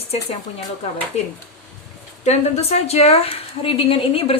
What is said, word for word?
Pisces yang punya luka batin. Dan tentu saja readingan ini